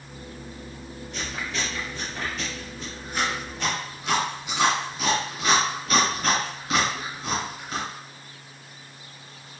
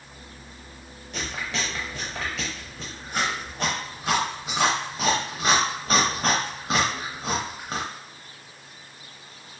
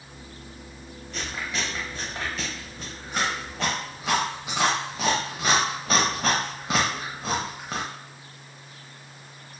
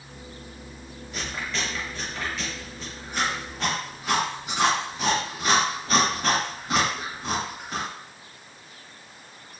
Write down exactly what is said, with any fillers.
(no speech)